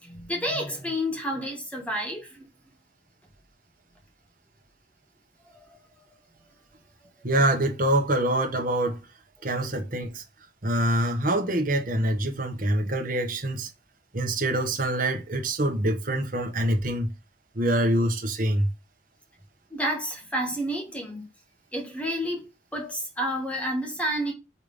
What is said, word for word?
Did they explain how they survive? Yeah, they talk a lot about chemosynthesis, uh, how they get energy from chemical reactions instead of sunlight. It's so different from anything we are used to seeing. That's fascinating. It really puts our understanding